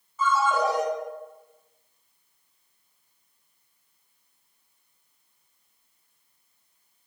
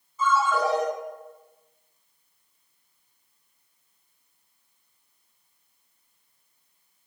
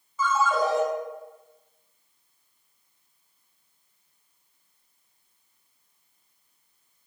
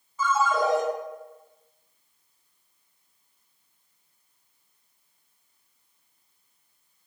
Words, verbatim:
(no speech)